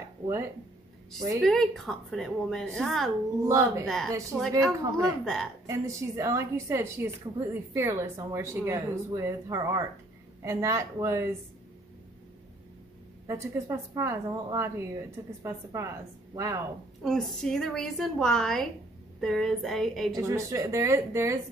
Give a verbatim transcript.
What? She's Wait. a very confident woman, she's, and I love, love it, that. that she's like, very I confident. love that. And that she's, like you said, she is completely fearless on where she mm-hmm. goes with her art. And that was, that took us by surprise. I won't lie to you. It took us by surprise. Wow. And see the reason why there is a age limit? There is, there is